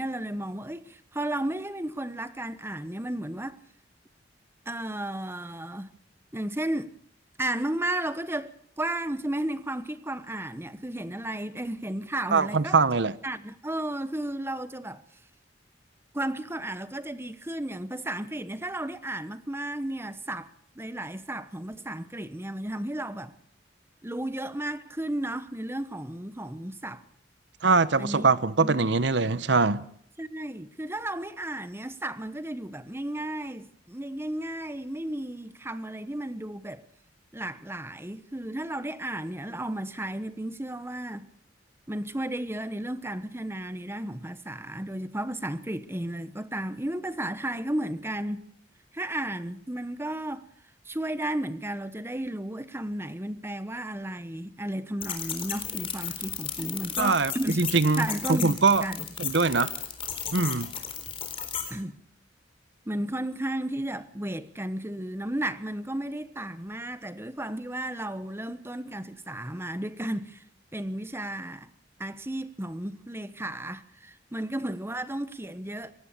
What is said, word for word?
เราเลยมองว่าเอ้ยพอเราไม่ได้เป็นคนรักการอ่านเนี่ยมันเหมือนว่าเอ่ออย่างเช่นอ่านมากๆเราก็จะกว้างใช่ไหมในความคิดความอ่านเนี่ยคือเห็นอะไรเห็นข่าวเห็นอะไรค่อนก็ข้างเลยแหละอ่านเออคือเราจะแบบความคิดความอ่านเราก็จะดีขึ้นอย่างภาษาอังกฤษเนี่ยถ้าเราได้อ่านมากๆเนี่ยศัพท์หลายๆศัพท์ของภาษาอังกฤษเนี่ยมันจะทำให้เราแบบรู้เยอะมากขึ้นเนาะในเรื่องของของศัพท์ถ้าจากอันนี้ประสบการณ์ผมก็เป็นอย่างนี้นี่เลยใช่ใช่คือถ้าเราไม่อ่านเนี่ยศัพท์มันก็จะอยู่แบบง่ายๆง่ายๆไม่มีคำอะไรที่มันดูแบบหลากหลายคือถ้าเราได้อ่านเนี่ยเราเอามาใช้เนี่ยปิ๊งเชื่อว่ามันช่วยได้เยอะในเรื่องการพัฒนาในด้านของภาษาโดยเฉพาะภาษาอังกฤษเองเลยก็ตามอีเวนภาษาไทยก็เหมือนกันถ้าอ่านมันก็ช่วยได้เหมือนกันเราจะได้รู้ไอ้คำไหนมันแปลว่าอะไรอะไรทำนองนี้เนาะในความคิดของปิ๊งมันก็ใช่จริงการๆขก็องผมีมก็กัน เห็นด้วยนะอืมมันค่อนข้างที่จะเวทกันคือน้ำหนักมันก็ไม่ได้ต่างมากแต่ด้วยความที่ว่าเราเริ่มต้นการศึกษามาด้วยการเป็นวิชาอาชีพของเลขามันก็เหมือนกับว่าต้องเขียนเยอะ